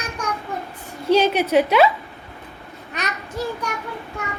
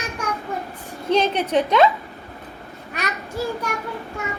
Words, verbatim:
কি এঁকেছো এটা?